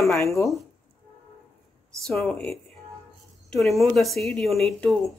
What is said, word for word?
mango. So to remove the seed you need to